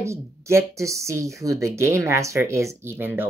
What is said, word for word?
You get to see who the game master is, even though